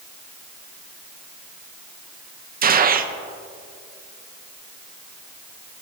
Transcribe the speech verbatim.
(no speech)